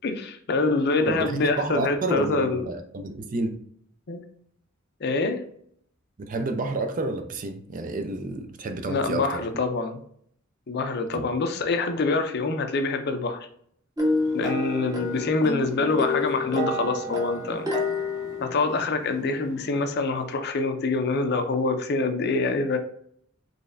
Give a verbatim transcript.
انا بالنسبه لي طب دهب بتحب دي احسن البحر اكتر حته ولا مثلا. ال- ولا البسين؟ ايه؟ بتحب البحر اكتر ولا البسين؟ يعني ايه اللي بتحب تعوم لا فيه بحر اكتر؟ طبعا. بحر طبعا. بص، اي حد بيعرف يعوم هتلاقيه بيحب البحر، لان البسين بالنسبه له بقى حاجه محدوده خلاص. هو انت هتقعد اخرك قد ايه في البسين مثلا، وهتروح فين وتيجي منين لو هو بسين قد ايه يعني؟